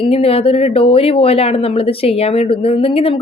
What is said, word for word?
എങ്കിൽ അതൊരു ഡോരി പോലെയാണ് നമ്മളിത് ചെയ്യാൻ വേണ്ടി. ഒന്നെങ്കിൽ നമുക്ക്